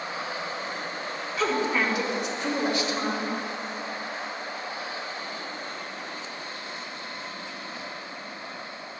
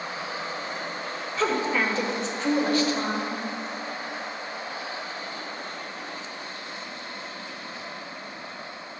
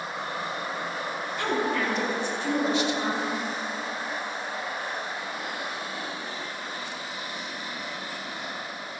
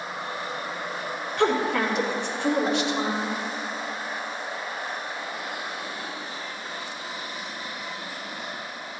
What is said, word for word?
Confounded with foolish talk.